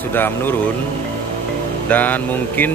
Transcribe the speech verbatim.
sudah menurun dan mungkin